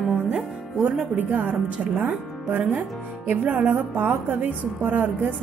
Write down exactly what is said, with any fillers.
நம்ம வந்து உருண்டை பிடிக்க ஆரம்பிச்சிடலாம். பாருங்க எவ்வளோ அழகாக பார்க்கவே சூப்பராக இருக்குது.